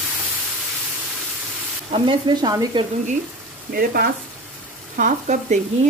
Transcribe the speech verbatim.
अब मैं इसमें शामिल कर दूंगी मेरे पास हाफ कप दही है।